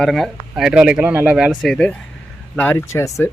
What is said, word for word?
பாருங்கள் ஹைட்ராலிக்கெல்லாம் நல்லா வேலை செய்யுது. Lorry chase